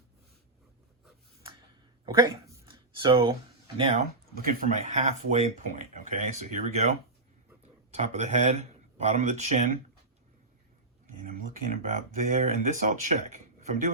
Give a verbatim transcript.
Okay, so now looking for my halfway point. Okay, so here we go. Top of the head, bottom of the chin. And I'm looking about there, and this I'll check. If I'm doing